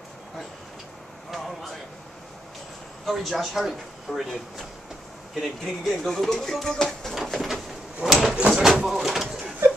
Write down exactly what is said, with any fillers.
Alright. Hold on, hold on a second. Hurry, Josh, hurry. Hurry, dude. Get in, get in, get in. Go, go, go, go, go, go, go. We're on the second floor.